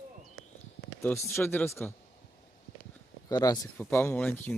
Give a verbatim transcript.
То що ти розказав? Карасик попав маленький.